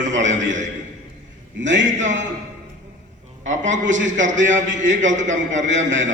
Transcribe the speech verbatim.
ਵਾਲਿਆਂ ਦੀ ਆਏਗੀ। ਨਹੀਂ ਤਾਂ ਆਪਾਂ ਕੋਸ਼ਿਸ਼ ਕਰਦੇ ਹਾਂ ਵੀ ਇਹ ਗਲਤ ਕੰਮ ਕਰ ਰਿਹਾ ਮੈਂ